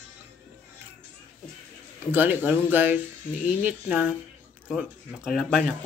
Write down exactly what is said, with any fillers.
Gali karon guys, niinit na. So, makalaban ako.